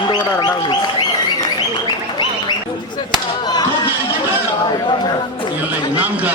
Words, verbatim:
ரெண்டு ஓவர் ரெண்டாவது இல்லை நான்கு